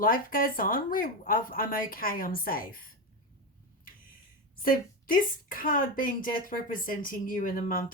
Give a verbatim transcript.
life goes on. We're, I'm okay, I'm safe. So this card being death representing you in the month